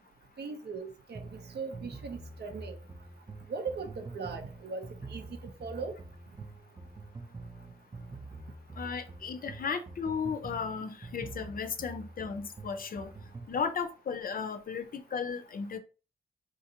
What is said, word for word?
Pacers can be so visually stunning. What about the plot? Was it easy to follow? Uh, it had to. Uh, it's a Western turns for sure. Lot of pol- uh, political inter-